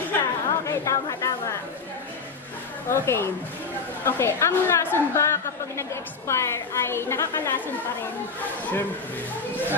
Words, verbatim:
Okay, tama, tama. Okay. Okay, ang lason ba kapag nag-expire ay nakakalason pa rin? Siyempre.